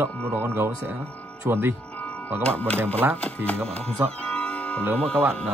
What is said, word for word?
lúc đó con gấu sẽ chuồn đi. Và các bạn bật đèn flash thì các bạn không sợ. Còn nếu mà các bạn